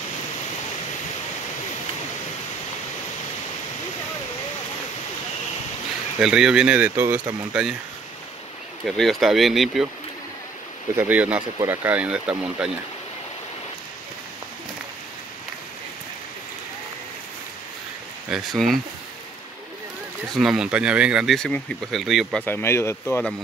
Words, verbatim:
El río viene de toda esta montaña. El río está bien limpio. Este río nace por acá en esta montaña. Es un es una montaña bien grandísima y pues el río pasa en medio de toda la montaña.